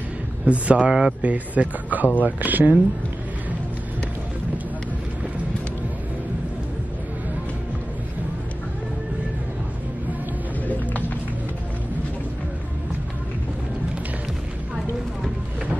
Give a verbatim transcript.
Zara Basic Collection.